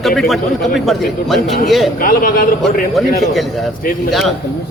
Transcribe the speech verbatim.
complete ಮಾಡ್ತೀನಿ complete ಮಾಡ್ತೀನಿ ಮಂಚಿಂಗೆ ಕಾಲ ಭಾಗ ಆದ್ರೂ ಕೊಡ್ರಿ ಅಂತ ಸ್ಟೇಜ್